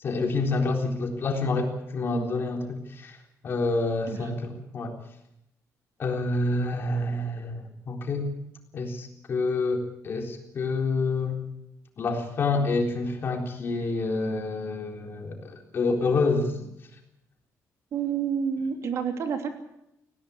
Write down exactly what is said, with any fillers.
C'est le film, c'est un classique. Là là, tu m'as rép tu m'as donné un truc. Heu, c'est un cla ouais. Heu, OK. Est-ce que est-ce que la fin est une fin qui est, heu, heu, heureuse? Mmh, je me rappelle pas de la fin.